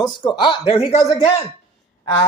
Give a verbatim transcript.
Go. Ah, there he goes again. Uh,